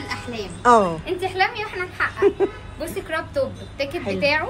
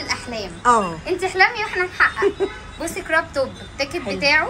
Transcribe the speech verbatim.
الاحلام. اه انت احلامي واحنا نحقق. بصي كراب توب التيكت بتاعه